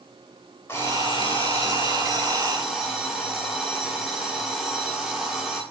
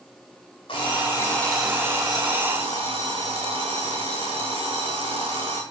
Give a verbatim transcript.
(no speech)